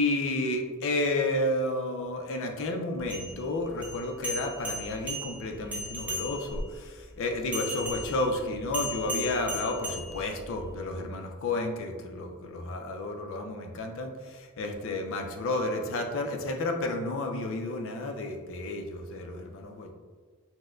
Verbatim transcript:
Y eh, en aquel momento recuerdo que era para mí alguien completamente novedoso. Eh, digo, el Wachowski, ¿no? Yo había hablado, por supuesto, de los hermanos Coen, que, que, los, que los adoro, los amo, me encantan, este, Max Brother, etcétera, etcétera, pero no había oído nada de, de ellos, de los hermanos